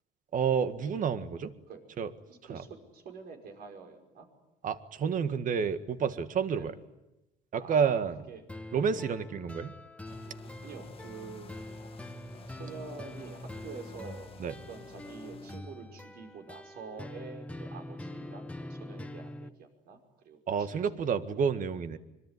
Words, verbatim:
어, 누구 나오는 거죠? 그, 제가 그 잘 안- 소, 소년에 대하여였나? 아, 저는 근데 못 봤어요. 처음 들어봐요. 아, 약간 그게 로맨스 이런 느낌인 건가요? 아니요. 그 소년이 학교에서 네. 어떤 자기의 친구를 죽이고 나서의 그 아버지랑 그 소년에 대한 얘기였나? 그리고 그 아, 친구 생각보다 무거운 내용이네.